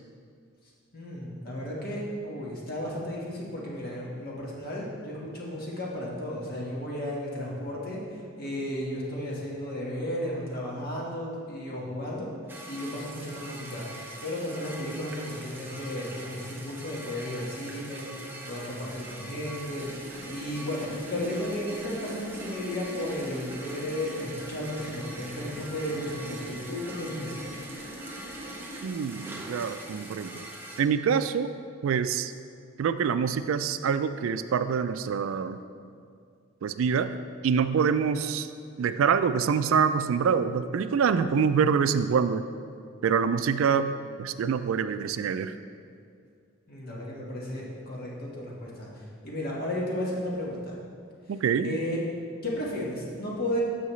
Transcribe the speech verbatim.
Mm, la verdad que uy, está bastante difícil porque, mira, en lo personal, yo escucho música para todo. O sea, yo voy en el transporte, eh, yo estoy haciendo deberes, o trabajando y, o jugando, y yo paso escuchando música. Pero también los audífonos me permiten ese, ese impulso de poder ir al cine, poder compartir con gente. Y bueno, pero yo creo que esta canción se me iría por el poder escuchar música, porque es un poco de gusto musical. ¿Tú qué piensas? Mm, claro, comprendo. En mi caso, pues creo que la música es algo que es parte de nuestra pues vida y no podemos dejar algo que estamos tan acostumbrados. Las películas las podemos ver de vez en cuando, pero la música, pues yo no podría vivir sin ella. Mm, La verdad que me parece correcto tu respuesta. Y mira, ahora yo te voy a hacer una pregunta. Ok. Eh, ¿qué prefieres? ¿No poder